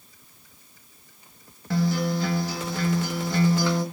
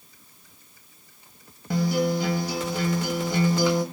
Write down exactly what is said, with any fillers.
(no speech)